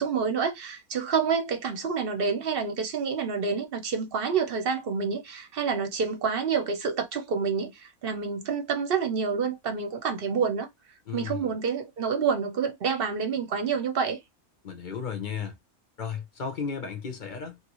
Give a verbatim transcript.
xúc mới nữa ấy. Chứ không ấy, cái cảm xúc này nó đến hay là những cái suy nghĩ này nó đến ấy, nó chiếm quá nhiều thời gian của mình ấy, hay là nó chiếm quá nhiều cái sự tập trung của mình ấy, là mình phân tâm rất là nhiều luôn và mình cũng cảm thấy buồn nữa. Mình không Ừm, muốn cái nỗi buồn nó cứ đeo bám lấy mình quá nhiều như vậy. mình hiểu rồi nha. Rồi, sau khi nghe bạn chia sẻ đó,